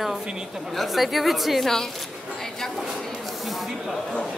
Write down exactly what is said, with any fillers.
No. Stai più vicino. È già